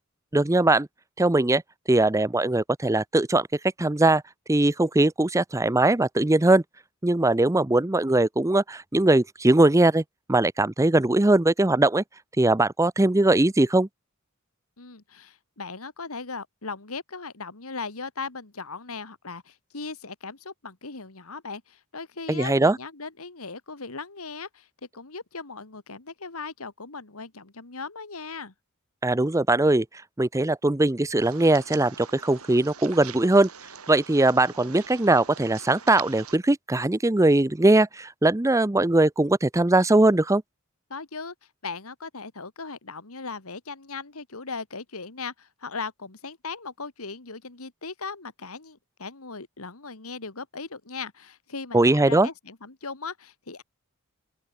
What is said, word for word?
Được nha bạn. Theo mình ấy thì, à, để mọi người có thể là tự chọn cái cách tham gia thì không khí cũng sẽ thoải mái và tự nhiên hơn. Nhưng mà nếu mà muốn mọi người cũng, ơ những người chỉ ngồi nghe thôi mà lại cảm thấy gần gũi hơn với cái hoạt động ấy, thì, à, bạn có thêm cái gợi ý gì không? Ừm, bạn á có thể gộp lồng ghép các hoạt động như là giơ tay bình chọn nè, hoặc là chia sẻ cảm xúc bằng ký hiệu nhỏ bạn. Đôi khi Cách này á hay thì đó. nhắc đến ý nghĩa của việc lắng nghe á, thì cũng giúp cho mọi người cảm thấy cái vai trò của mình quan trọng trong nhóm á nha. À, đúng rồi bạn ơi. Mình thấy là tôn vinh cái sự lắng nghe sẽ làm cho cái không khí nó cũng gần gũi hơn. Vậy thì, à, bạn còn biết cách nào có thể là sáng tạo để khuyến khích cả những cái người nghe lẫn, ơ, mọi người cùng có thể tham gia sâu hơn được không? Có chứ, bạn á có thể thử các hoạt động như là vẽ tranh nhanh theo chủ đề kể chuyện nè, hoặc là cùng sáng tác một câu chuyện dựa trên chi tiết á mà cả nhi- cả người lẫn người nghe đều góp ý được nha. Khi mà Ồ, ý tạo hay ra đó. các sản phẩm chung á thì